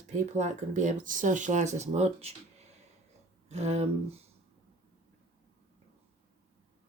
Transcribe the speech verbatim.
People aren't going to be able to socialise as much. Um,